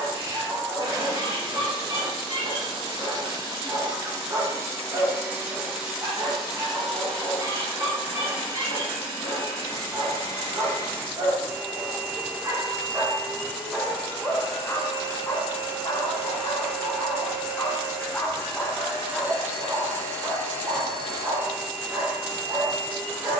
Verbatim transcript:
(no speech)